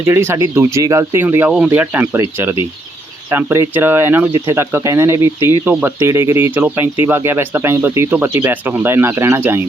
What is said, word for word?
ਜਿਹੜੀ ਸਾਡੀ ਦੂਜੀ ਗਲਤੀ ਹੁੰਦੀ ਆ ਉਹ ਹੁੰਦੀ ਆ ਟੈਂਪਰੇਚਰ ਦੀ। ਟੈਂਪਰੇਚਰ ਇਹਨਾਂ ਨੂੰ ਜਿੱਥੇ ਤੱਕ ਕਹਿੰਦੇ ਨੇ ਵੀ तीह ਤੋਂ बत्ती डिग्री, चलो पैंती वग गया, वैसे तो तीह तो बत्ती बेस्ट ਹੁੰਦਾ, ਇੰਨਾ ਕੁ ਰਹਿਣਾ ਚਾਹੀਦਾ।